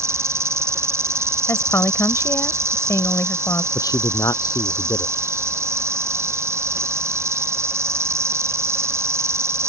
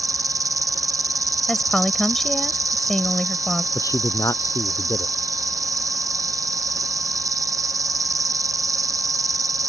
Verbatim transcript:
Has Polly come, she asked, seeing only her father. But she did not see who did it.